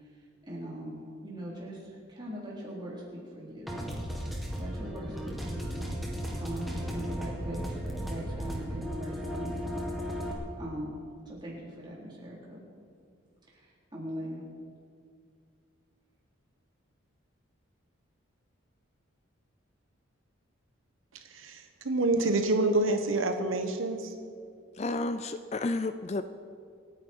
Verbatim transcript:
And, um, you know, just kind of let your work speak for you. Let your work speak for you. Um, in the right place, at the right time, in the right time. Um, so thank you for that, Miss Erica. I'm Elena. Good morning, T. Did you want to go ahead and say your affirmations? Um, the